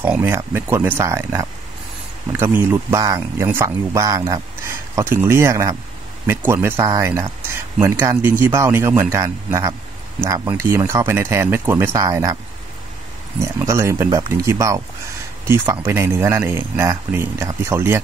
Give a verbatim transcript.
ของไหมครับเม็ดกรวดเม็ดทรายนะครับมันก็มีหลุดบ้างยังฝังอยู่บ้างนะครับเขาถึงเรียกนะครับเม็ดกรวดเม็ดทรายนะครับเหมือนกันดินขี้เบ้านี่ก็เหมือนกันนะครับนะครับบางทีมันเข้าไปในแทนเม็ดกรวดเม็ดทรายนะครับเนี่ยมันก็เลยเป็นแบบดินขี้เบ้าที่ฝังไปในเนื้อนั่นเองนะนี่นะครับที่เขาเรียก